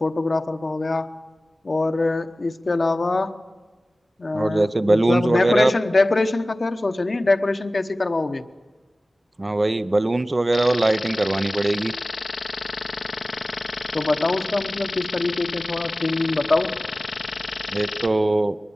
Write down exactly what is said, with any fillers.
Photographer का हो गया, और इसके अलावा और जैसे बलून्स मतलब वगैरह। डेकोरेशन डेकोरेशन का तो यार सोचा नहीं, डेकोरेशन कैसे करवाओगे? हाँ वही बलून्स वगैरह और लाइटिंग करवानी पड़ेगी। तो बताओ उसका मतलब किस तरीके के, थोड़ा थीम बताओ। एक तो